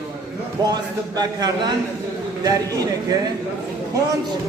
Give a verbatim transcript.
باز تبکردن در اینه که پونت